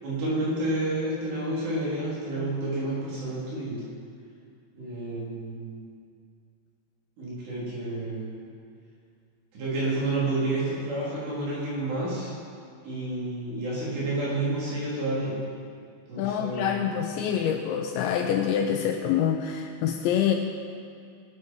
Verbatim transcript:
Puntualmente este negocio deberías tener un toque más personal tuyo. Em, y creo que creo que en el fondo no podrías estar trabajando con alguien más y, y hacer que tenga tu mismo sello todavía. No, claro, Entonces, imposible, pues, o sea, ahí tendría que ser como, no sé,